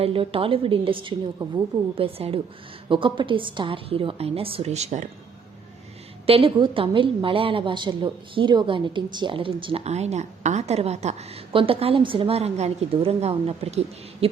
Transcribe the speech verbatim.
లో టాలీవుడ్ ఇండస్ట్రీని ఒక ఊపు ఊపేశాడు ఒకప్పటి స్టార్ హీరో అయిన సురేష్ గారు. తెలుగు, తమిళ్, మలయాళ భాషల్లో హీరోగా నటించి అలరించిన ఆయన ఆ తర్వాత కొంతకాలం సినిమా రంగానికి దూరంగా ఉన్నప్పటికీ